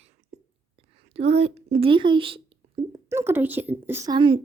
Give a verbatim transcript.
двигаюсь, ну, коротше, сам